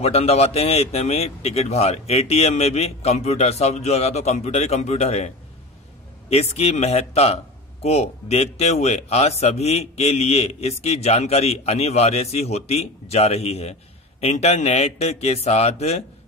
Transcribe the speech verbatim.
Button दबाते हैं इतने में टिकट बाहर। एटीएम में भी कंप्यूटर, सब जगह तो कंप्यूटर ही कंप्यूटर है। इसकी महत्ता को देखते हुए आज सभी के लिए इसकी जानकारी अनिवार्य सी होती जा रही है। इंटरनेट के साथ